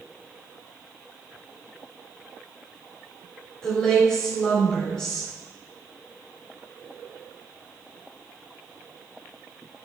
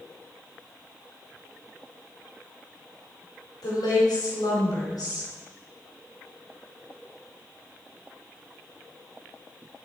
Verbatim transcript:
The lake slumbers.